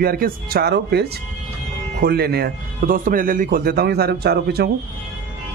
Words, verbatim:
PR के चारों page खोल लेने हैं। तो दोस्तों मैं जल्दी जल्दी खोल देता हूँ ये सारे चारों पेजों को।